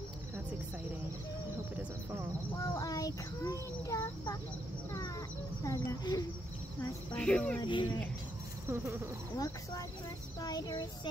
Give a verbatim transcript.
That's exciting. I hope it doesn't fall. Well, I kind of uh, my spider on it. Looks like my spider is safe.